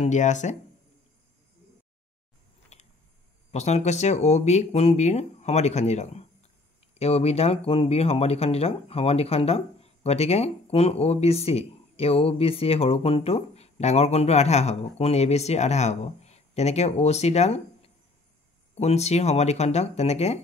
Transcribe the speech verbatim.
দিয়া আছে প্ৰশ্ন কৈছে O B কোন বিৰ সমদ্বিখণ্ডক A O B ডাল কোন বিৰ সমদ্বিখণ্ডক সমদ্বিখণ্ডক গতিকে কোন O B C A O B C হৰু কোণটো ডাঙৰ কোণটো আধা হ'ব কোন A B C আধা হ'ব তেনেকে O C ডাল কোন C ৰ সমদ্বিখণ্ডক তেনেকে